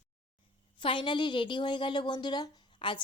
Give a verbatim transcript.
Finally ready হয়ে গেল বন্ধুরা। আজ